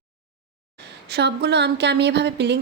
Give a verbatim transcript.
সবগুলো আমকে আমি এভাবে পিলিং